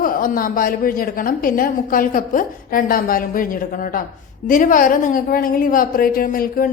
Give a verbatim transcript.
ഒന്നാം പാൽ പിഴിഞ്ഞെടുക്കണം, പിന്നെ മുക്കാൽ കപ്പ് രണ്ടാം പാലും പിഴിഞ്ഞെടുക്കണം കേട്ടോ. ഇതിന് പകരം നിങ്ങൾക്ക് വേണമെങ്കിൽ ഇവാപ്പറേറ്റഡ് മിൽക്ക്